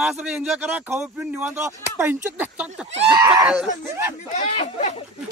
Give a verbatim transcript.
Enjoy करा, खाऊ पिऊन निवांत राहा.